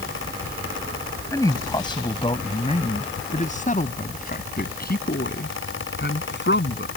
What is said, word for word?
Any possible Dalton name, it is settled by the fact that keep away and from them.